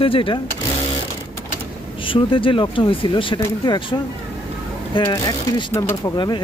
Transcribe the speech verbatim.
যেটা শুরুতে যে লকটা হয়েছিল সেটা কিন্তু একশো একত্রিশ নাম্বার প্রোগ্রামে